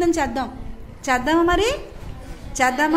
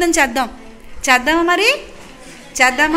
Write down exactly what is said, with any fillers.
చేద్దాం చేద్దామా మరి చేద్దామా